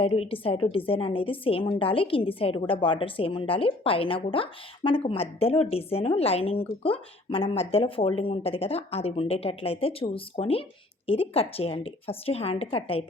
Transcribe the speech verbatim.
Side ఇటు side design అనేది same ఉండాలి, కింది సైడ్ కూడా బార్డర్ సేమ్ ఉండాలి. పైన కూడా మనకు మధ్యలో డిజైన్ లైనింగ్కు మనం మధ్యలో ఫోల్డింగ్ ఉంటుంది కదా, అది ఉండేటట్లయితే చూసుకొని ఇది కట్ చేయండి. ఫస్ట్ హ్యాండ్ కట్ అయిపోయింది.